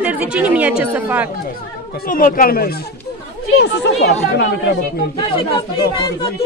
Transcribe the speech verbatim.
Interzice mie ce să fac. Nu mă calmez. Ce o să se facă? Că n-am treabă cu el.